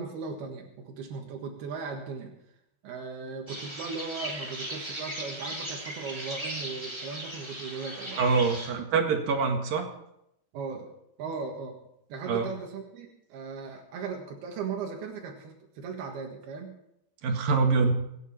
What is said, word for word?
في اولى وتانية ما كنتش مهتم، كنت بايع الدنيا. آه كنت بقى اللي هو ما بذاكرش بقى، انت عارف بقى كانت فتره اونلاين والكلام ده، فما كنتش بذاكر بقى. اه تابلت طبعا صح؟ اه اه اه لحد اه تالتة ثانوي. آه اخر كنت اخر مره ذاكرت كانت في تالتة اعدادي، فاهم؟ يا نهار ابيض.